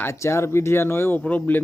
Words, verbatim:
આ ચાર પીઢિયાનો એવો પ્રોબ્લેમ